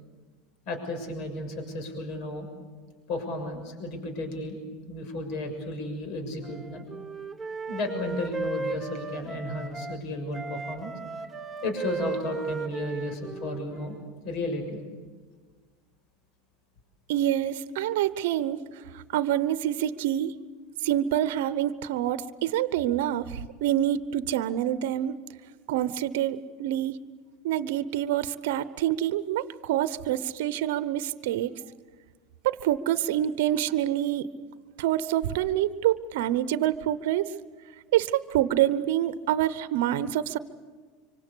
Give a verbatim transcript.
Athletes imagine successful, you know, performance repeatedly before they actually execute them. That mental, you know, rehearsal can enhance real world performance. It shows how thought can be a rehearsal for, you know, reality. Yes, and I think awareness is a key. Simple having thoughts isn't enough. We need to channel them constantly. Negative or scared thinking might cause frustration or mistakes, but focus intentionally. Thoughts often lead to tangible progress. It's like programming our minds of